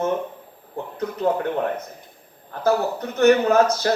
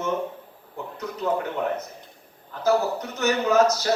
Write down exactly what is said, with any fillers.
वक्तृत्वाकडे वळायचं. आता वक्तृत्व हे मुळात